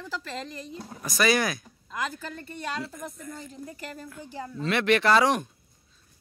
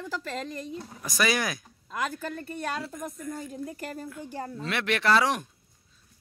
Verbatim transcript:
तो पहले ही सही में आजकल के यार तो बस नहीं देखे कोई ज्ञान मैं बेकार हूँ।